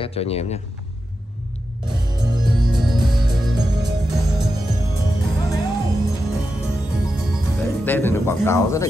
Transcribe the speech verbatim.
cho anh em nha. Đấy, tên này được quảng cáo rất là